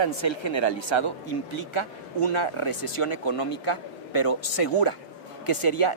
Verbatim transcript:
arancel generalizado implica una recesión económica, pero segura, que sería